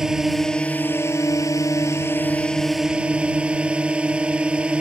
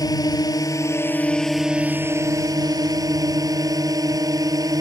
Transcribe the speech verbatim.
(no speech)